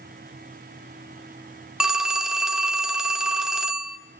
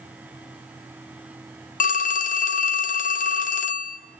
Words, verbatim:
(no speech)